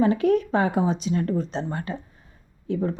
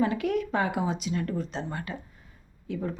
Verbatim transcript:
మనకి పాకం వచ్చినట్టు గుర్తు అనమాట. ఇప్పుడు